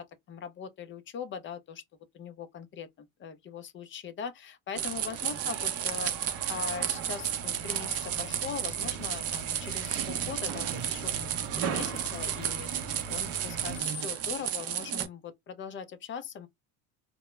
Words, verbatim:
там работа или учеба, да, то, что вот у него конкретно, э, в его случае, да. Поэтому, возможно, вот, э, а, сейчас м, три месяца прошло, возможно, там, через полгода, да, еще три месяца, и он тебе скажет, все здорово, можем вот продолжать общаться,